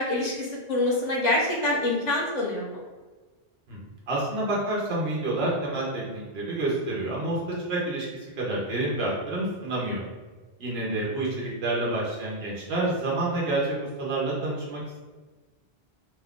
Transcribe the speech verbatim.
ilişkisi kurmasına gerçekten imkân tanıyor mu? Hımm. Aslına bakarsan videolar temel teknikleri gösteriyor ama usta-çırak ilişkisi kadar derin bir aktarım sunamıyor. Yine de bu içeriklerle başlayan gençler zamanla gerçek ustalarla tanışmak